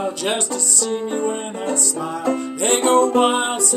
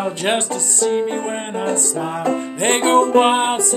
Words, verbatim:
Just to see me when I smile, they go wild.